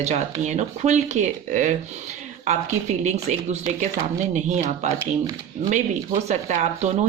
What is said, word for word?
जाती हैं ना, खुल के आपकी फीलिंग्स एक दूसरे के सामने नहीं आ पाती। मे भी हो सकता है आप दोनों